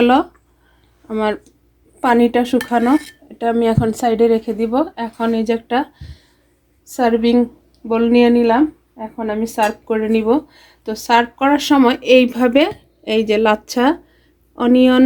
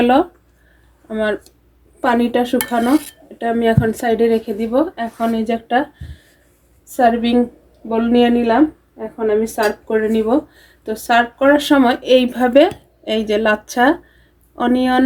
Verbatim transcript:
হলো আমার পানিটা শুকানো, এটা আমি এখন সাইডে রেখে দিব। এখন এই যে একটা সার্ভিং বল নিয়ে নিলাম, এখন আমি সার্ভ করে নিব। তো সার্ভ করার সময় এইভাবে এই যে লাচ্ছা অনিয়ন